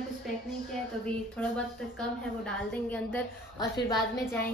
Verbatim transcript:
कुछ पैक नहीं किया है तो अभी थोड़ा बहुत कम है वो डाल देंगे अंदर और फिर बाद में जाएंगे।